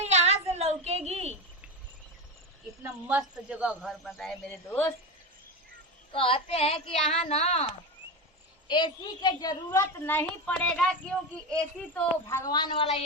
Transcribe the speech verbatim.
यहाँ से लौकेगी। इतना मस्त जगह घर बना है मेरे दोस्त। कहते हैं कि यहाँ ना एसी की जरूरत नहीं पड़ेगा, क्योंकि एसी तो भगवान वाला